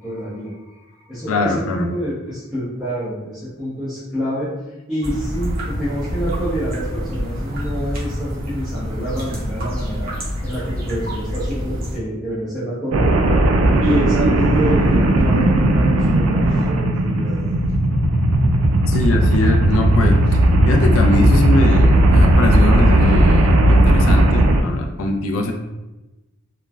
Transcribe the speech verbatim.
Eso, ese Claro, claro. punto e es claro, ese punto es clave. Y sí, digamos que en la actualidad las personas no están utilizando la herramienta de la manera en la que debería estar siendo, eh, debería ser la correcta. Y es algo que definitivamente Sí, así es. No, pues, fíjate que a mí eso sí me, me ha parecido eh, interesante hablar contigo